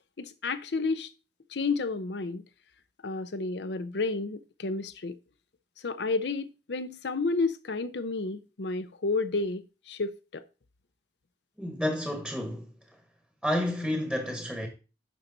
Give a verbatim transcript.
It's actually sh- change our mind, uh, sorry, our brain chemistry. So I read when someone is kind to me, my whole day shift. That's so true. I feel that yesterday.